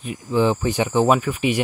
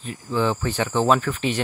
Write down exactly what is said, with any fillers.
फैसाखौ one fifty